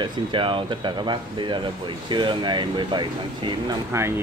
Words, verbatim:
Xin chào tất cả các bác, bây giờ là buổi trưa ngày mười bảy tháng chín năm hai nghìn